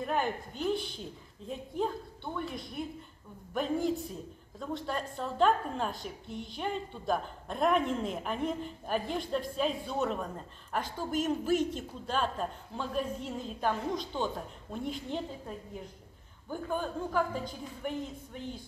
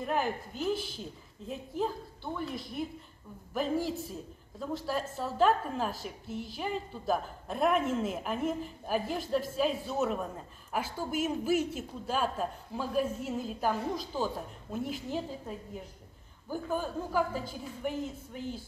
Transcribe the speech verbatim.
Собирают вещи для тех, кто лежит в больнице. Потому что солдаты наши приезжают туда раненые, они, одежда вся изорвана. А чтобы им выйти куда-то, в магазин или там, ну что-то, у них нет этой одежды. Вы, ну как-то через свои, свои